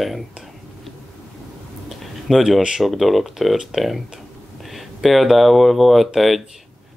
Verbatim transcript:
Nagyon sok dolog történt. Például volt egy